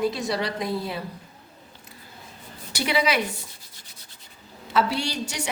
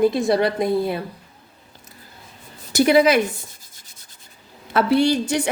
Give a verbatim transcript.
की ज़रूरत नहीं है, ठीक है ना गाइज। अभी जिस